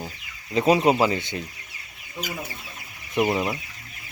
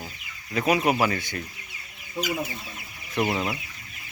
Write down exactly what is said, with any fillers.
তাহলে কোন কোম্পানির সেই? সগুনা কোম্পানি। সগুনা না?